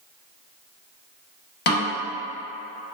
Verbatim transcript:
(no speech)